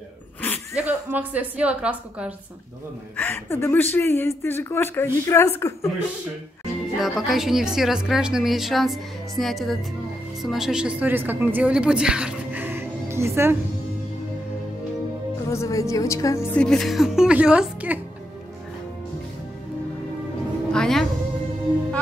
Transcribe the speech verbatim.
Я, Макс, я съела краску, кажется. Да ладно, я надо мышей есть, ты же кошка, а не краску. Мыши. Да, пока еще не все раскрашены, но есть шанс снять этот сумасшедший сторис, как мы делали бодиарт. Киса. Розовая девочка сыпет блески. Аня?